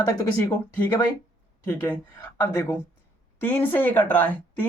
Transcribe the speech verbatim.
तक तो किसी को, ठीक है भाई, ठीक है। अब देखो तीन से ये कट रहा है, तीन